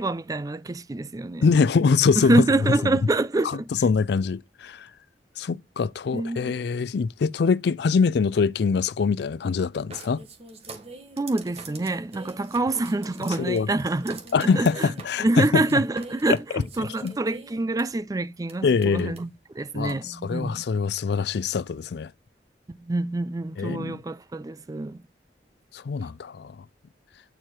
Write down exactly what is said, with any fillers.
場みたいな景色ですよね。ね、ほそうそう、まさにまさに。ほんとそんな感じ。そっか、と、ね、えー、で、トレッキング、初めてのトレッキングがそこみたいな感じだったんですか？そうですね。なんか高尾山とかを抜いたらそんなトレッキングらしいトレッキングがそこら辺ですね。えー、それは、それは素晴らしいスタートですね。うんうんうん、えー、そう良かったです。そうなんだ。